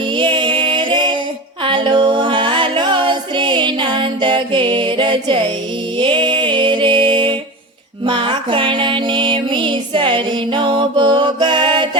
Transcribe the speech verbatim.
રે હાલો હાલો શ્રી નંદ ઘેર જઈએ રે માખણ ને મિસરીનો ભોગ